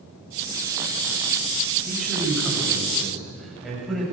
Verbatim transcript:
Be sure you cover those and put it